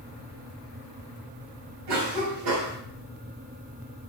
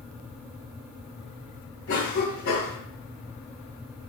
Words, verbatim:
(no speech)